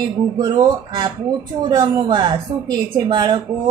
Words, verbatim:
ઘૂઘરો આપું છું રમવા. શું કહે છે બાળકો?